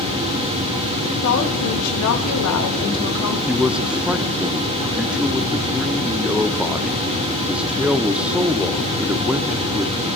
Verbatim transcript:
Solid Gooch knocked you out into a coma. He was a frightful creature with a green and yellow body. His tail was so long that it went into his